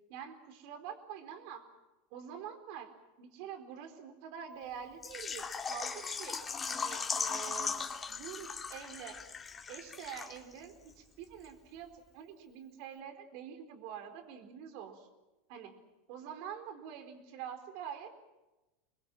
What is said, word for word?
Yani kusura bakmayın ama o zamanlar bir kere burası bu kadar değerli değildi. Kaldı ki e, bu evle eşdeğer evlerin hiçbirinin fiyatı on iki bin T L'de değildi bu arada, bilginiz olsun. Hani o zaman da bu evin kirası gayet